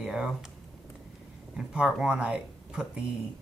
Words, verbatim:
video. In part one, I put the